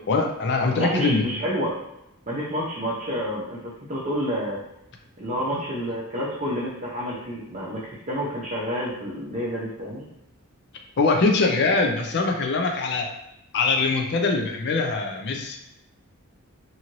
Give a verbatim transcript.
وانا انا متاكد ان مش حلوه، ما دي ماتش ماتش انت انت بتقول اللي هو ماتش الكلاسيكو اللي لسه عمل فيه ما كريستيانو كان شغال في النادي الثاني. هو اكيد شغال، بس انا بكلمك على على الريمونتادا اللي بيعملها ميسي.